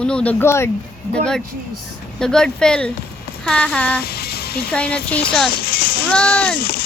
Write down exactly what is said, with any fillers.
Oh no, the guard. The guard. guard the guard fell. Haha. He trying to chase us. Run!